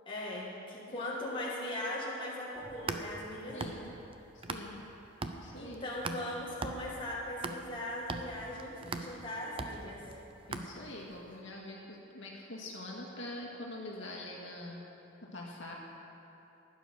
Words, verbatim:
É, que quanto mais viaja, mais acumula, mais milha ainda. Então vamos começar a pesquisar viagens e juntar as milhas. Isso aí, vamos já ver como é que funciona para economizar ali na, na passagem.